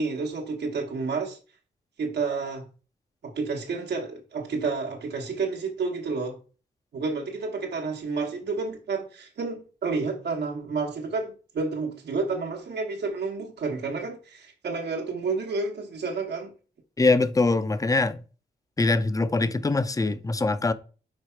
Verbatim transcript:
Terus waktu kita ke Mars, kita aplikasikan kita aplikasikan di situ gitu loh. Bukan berarti kita pakai tanah si Mars itu kan kan terlihat tanah Mars itu kan, dan terbukti juga tanah Mars kan nggak bisa menumbuhkan karena kan karena nggak ada tumbuhan juga kan di sana kan. Iya betul, makanya pilihan hidroponik itu masih masuk akal